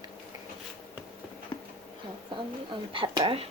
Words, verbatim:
Have some um, pepper.